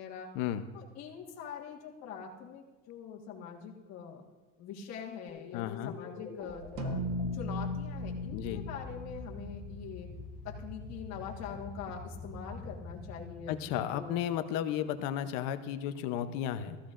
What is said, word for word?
हुँ। तो इन सारे जो प्राथमिक जो सामाजिक अ, विषय है या हाँ, जो हाँ। सामाजिक अ अ, चुनौतियाँ हैं, इनके जी। बारे में हमें ये तकनीकी नवाचारों का इस्तेमाल करना चाहिए अच्छा, बिल्कुल। आपने मतलब ये बताना चाहा कि जो चुनौतियाँ हैं